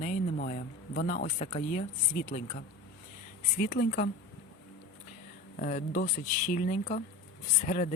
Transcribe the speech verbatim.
неї немає. Вона ось така є, світленька. Світленька, досить щільненька, всередині.